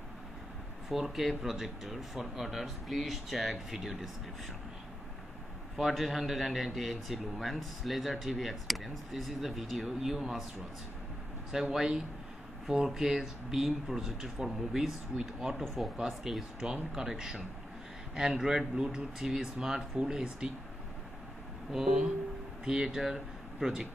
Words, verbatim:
four K projector. For orders, please check video description. fourteen eighty inch lumens laser T V experience. This is the video you must watch. So why four K beam projector for movies with autofocus, keystone correction, Android, Bluetooth T V, smart, full H D home theater project.